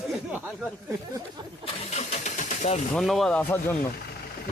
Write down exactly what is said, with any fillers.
Sir ধন্যবাদ আসার জন্য।